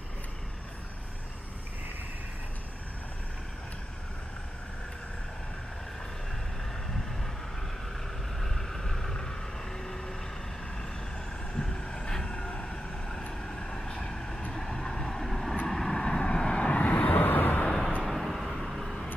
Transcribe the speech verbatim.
(no speech)